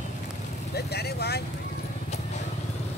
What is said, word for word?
Để chạy đi hoài.